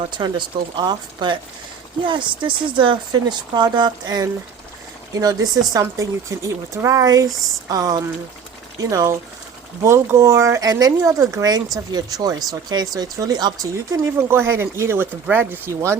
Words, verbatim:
I'll turn the stove off. But yes, this is the finished product, and you know, this is something you can eat with rice, um, you know, bulgur, and any other grains of your choice. Okay, so it's really up to you. You can even go ahead and eat it with the bread if you want